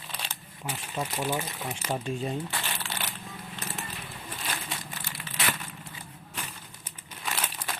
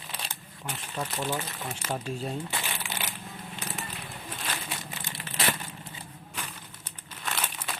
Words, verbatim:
पाँचटा कलर पाँचटा डिजाइन